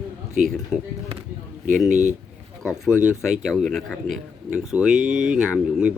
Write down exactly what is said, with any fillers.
สี่สิบหกเหรียญนี้กรอบเฟืองยังใสเจ๋วอยู่นะครับเนี่ยยังสวยงามอยู่ไม่